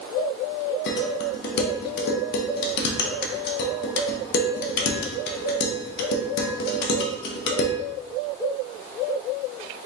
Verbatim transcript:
(no speech)